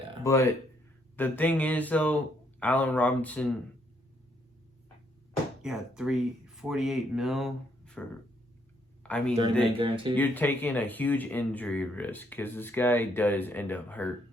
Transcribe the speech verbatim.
Yeah. But the thing is, though, Allen Robinson, yeah, three forty-eight mil for. I mean, they, you're taking a huge injury risk because this guy does end up hurt.